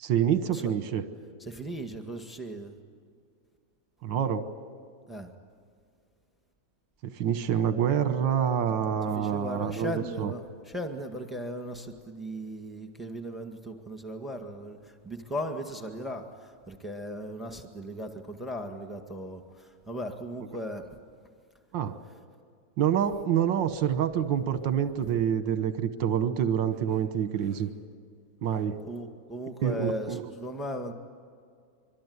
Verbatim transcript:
Se inizia o So- finisce? Se finisce, cosa succede? Con oro? Eh, Se finisce una se finisce la guerra guerra, non lo scende, so. no? Scende perché è un asset di- che viene venduto quando c'è la guerra. Il Bitcoin invece salirà perché è un asset legato al contrario, legato... Vabbè, comunque... Ah, non ho, non ho osservato il comportamento dei- delle criptovalute durante i momenti di crisi. Mai. comu- È una- Comunque, secondo me